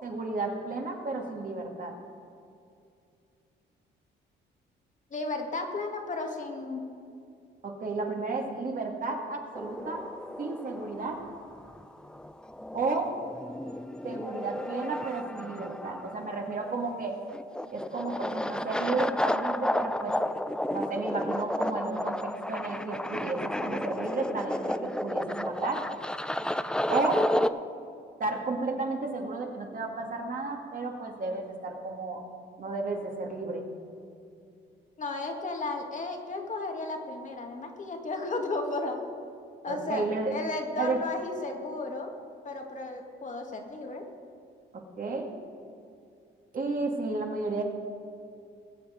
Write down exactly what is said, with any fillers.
Seguridad plena pero sin libertad. Libertad plena pero sin... Ok, la primera es libertad absoluta sin seguridad. O seguridad plena pero sin libertad. O sea, me refiero como que es como que no sé, no sé, me imagino como en una persona que o estar completamente seguro de que no te va a pasar nada, pero pues debes estar como, no debes de ser libre. No, es que la, eh, yo escogería la primera, además que ya estoy acostumbrado. O sea, okay, el entorno es inseguro, pero, pero puedo ser libre. Ok. Y sí, la mayoría